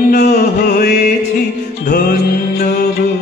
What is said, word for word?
হয়েছি ধন্য।